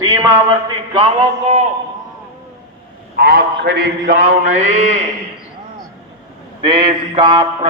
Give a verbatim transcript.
सीमावर्ती गांवों को आखिरी गांव नहीं, देश का